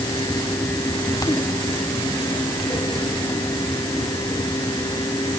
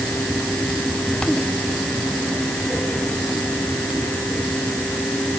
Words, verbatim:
(no speech)